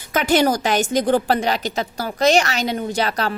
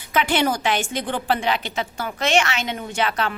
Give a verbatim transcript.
कठिन होता है। इसलिए ग्रुप पंद्रह के तत्वों के आयनन ऊर्जा का